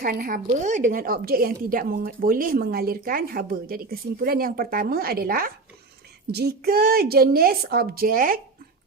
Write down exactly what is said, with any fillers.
haba dengan objek yang tidak meng boleh mengalirkan haba. Jadi kesimpulan yang pertama adalah jika jenis objek